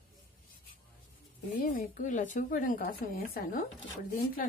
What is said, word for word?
ఇవి మీకు ఇలా చూపడం కోసం వేసాను. ఇప్పుడు దీంట్లో